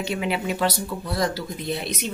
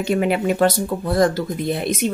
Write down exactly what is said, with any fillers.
कि मैंने अपने पर्सन को बहुत ज़्यादा दुख दिया है, इसी